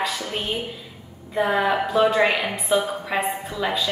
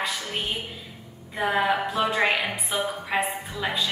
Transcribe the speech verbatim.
Actually, the blow dry and silk press collection